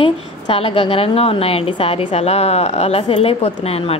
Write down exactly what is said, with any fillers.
చాలా గగనంగా ఉన్నాయండి శారీస్, అలా అలా సెల్ అయిపోతున్నాయి అన్నమాట.